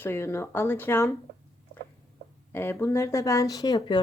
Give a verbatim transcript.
suyunu alacağım. Bunları da ben şey yapıyorum.